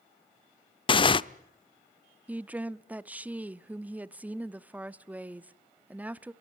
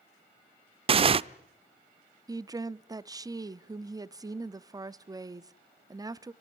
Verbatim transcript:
He dreamt that she, whom he had seen in the forest ways, and after